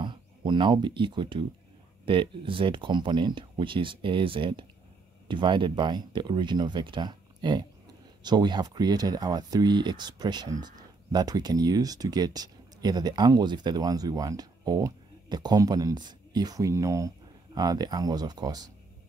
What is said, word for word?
will now be equal to the z component, which is A Z, divided by the original vector A. So we have created our three expressions that we can use to get either the angles if they're the ones we want, or the components if we know uh, the angles, of course.